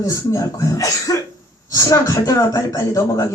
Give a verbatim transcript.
승리할 거예요. 시간 갈 때만 빨리빨리 넘어가기